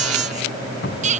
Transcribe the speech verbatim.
(no speech)